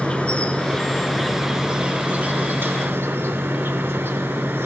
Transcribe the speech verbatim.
(no speech)